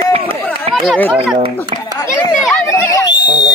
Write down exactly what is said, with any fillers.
Eh, eh,